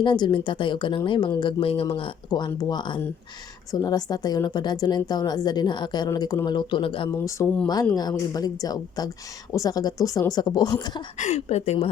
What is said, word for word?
Ilan jud min tatay og kanang nay mga gagmay nga mga kuan buwaan. So naras tatay og nagpadadyo na taw na sa dinha kay aron lagi kuno maluto nag-among suman nga among ibaligja og tag usa ka gatos ang usa ka buok. Perting